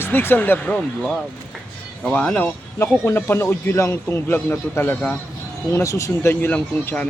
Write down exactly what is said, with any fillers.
Snakes and Lebron vlog. Kawa ano, naku kung napanood nyo lang tong vlog na to talaga, kung nasusundan nyo lang tong channel